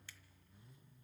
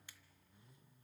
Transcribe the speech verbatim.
(no speech)